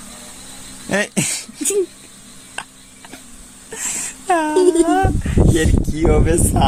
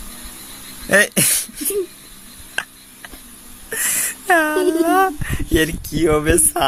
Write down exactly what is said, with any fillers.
ইয়ার কি হবে?